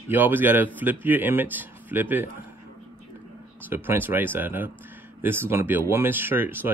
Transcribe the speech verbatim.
You always got to flip your image, flip it so it prints right side up. This is going to be a woman's shirt, so